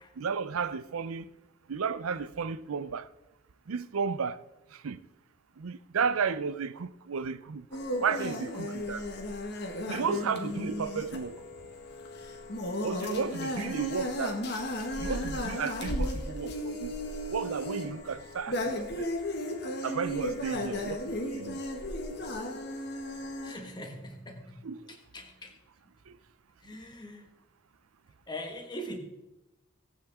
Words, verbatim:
The landlord has a funny the landlord has a funny plumber. This plumber we that guy was a crook was a crook. Why say he's a crook is that he knows how to do a perfect work. But you want to be doing a work that you want to be doing an impossible work for you. Work that when you look at it, start and when you want to stay here. And if it